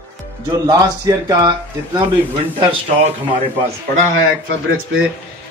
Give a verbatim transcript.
जो last year का जितना भी विंटर स्टॉक हमारे पास पड़ा है फैब्रिक्स पे,